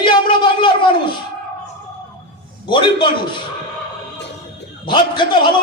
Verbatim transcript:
আমরা বাংলার মানুষ, গরিব মানুষ, ভাত খেতে ভালো